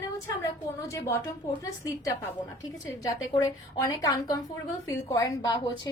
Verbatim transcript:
হচ্ছে আমরা কোনো যে বটম পোর্শন স্লিটটা পাবো না, ঠিক আছে, যাতে করে অনেক আনকমফোর্টেবল ফিল করেন বা হচ্ছে